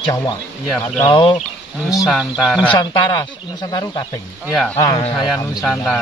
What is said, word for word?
Jawa. Iya, atau Nusantara. Nusantara, Nusantara kabeh. Iya, budaya Nusantara.